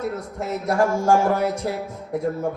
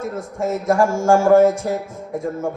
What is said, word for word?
চিরস্থায়ী জাহান্নাম রয়েছে। এজন্য